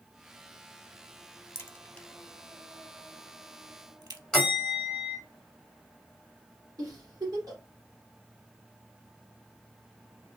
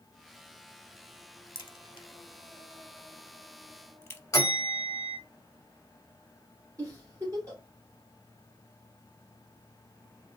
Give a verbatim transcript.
(no speech)